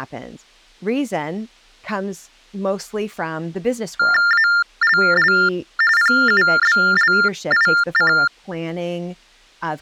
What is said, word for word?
happens. Reason comes mostly from the business world, where we see that change leadership takes the form of planning, of